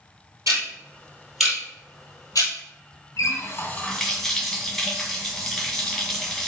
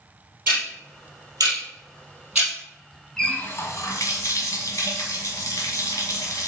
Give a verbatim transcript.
(no speech)